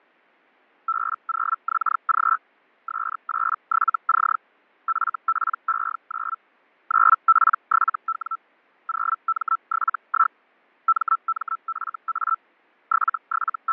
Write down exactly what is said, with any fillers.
(no speech)